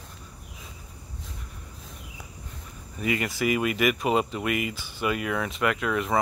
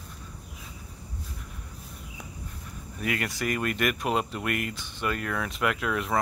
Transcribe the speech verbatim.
You can see we did pull up the weeds, so your inspector is wrong.